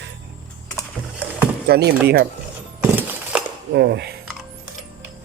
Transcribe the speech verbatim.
จะนิ่มดีครับโอ้